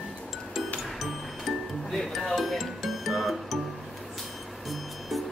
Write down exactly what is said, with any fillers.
Lihat, kita oke.